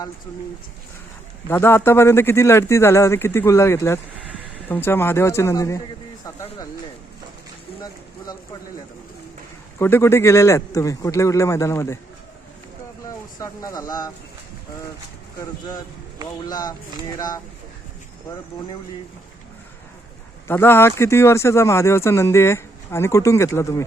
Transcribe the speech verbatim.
दादा आतापर्यंत किती लढती झाल्या आणि किती गुलाल घेतल्यात तुमच्या महादेवाच्या नंदीने? सात आठ झालेले आहेत, गुलाल पडलेले आहेत. कुठे कुठे गेलेले आहेत तुम्ही, कुठल्या कुठल्या मैदानामध्ये? आपला उसाटणा झाला, कर्जत, वाऊला, नेरा, परत बोनिवली. दादा हा किती वर्षाचा महादेवाचा नंदी आहे आणि कुठून घेतला तुम्ही?